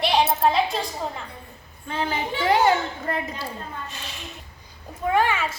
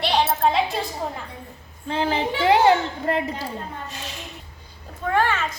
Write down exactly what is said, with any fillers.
Yellow colour చూసుకున్నా, మేమైతే red colour. ఇప్పుడు